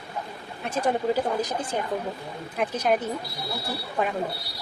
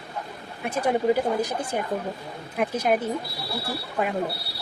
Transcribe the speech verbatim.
আচ্ছা চলো পুরোটা তোমাদের সাথে শেয়ার করবো আজকে সারাদিন কী কী করা হলো।